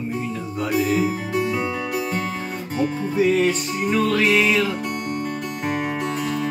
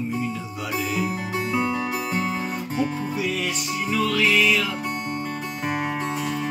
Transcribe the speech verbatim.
une vallée. On pouvait s'y nourrir